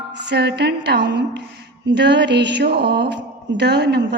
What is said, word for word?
certain town, the ratio of the number